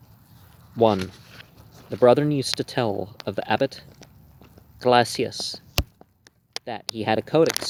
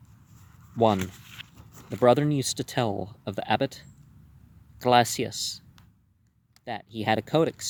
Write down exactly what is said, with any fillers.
one. The brethren used to tell of the Abbot Gelasius that he had a codex